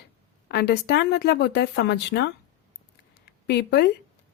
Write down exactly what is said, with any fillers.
Understand मतलब होता है समझना। पीपल